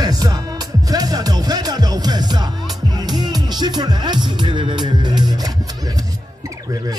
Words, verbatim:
Fessa. Feda não, feda não, fessa. Uhum, chifre, né?